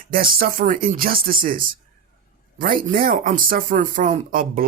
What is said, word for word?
that's suffering injustices. Right now, I'm suffering from a